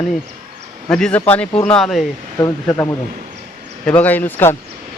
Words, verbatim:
आणि नदीचं पाणी पूर्ण आलंय शेतामधून. हे बघा हे नुकसान.